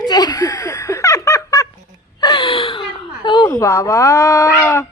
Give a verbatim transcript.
ও বাবা